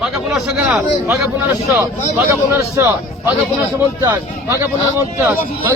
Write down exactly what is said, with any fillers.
পাকা পনেরোশো গ্রাম, পাকা পনেরোশো, পাকা পনেরোশো, পাকা পনেরোশো পঞ্চাশ, পাকা পনেরো পঞ্চাশ।